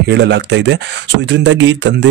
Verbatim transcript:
ಹೇಳಲಾಗ್ತಾ ಇದೆ. ಸೊ ಇದರಿಂದಾಗಿ ತಂದೆ